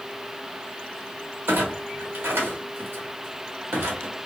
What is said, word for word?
(no speech)